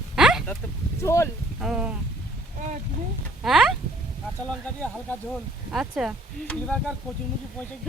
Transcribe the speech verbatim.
হ্যাঁ ঝোল ও হ্যাঁ কাঁচা লঙ্কা দিয়ে হালকা ঝোল আচ্ছা লিভার কার কচুরমুচি পয়সা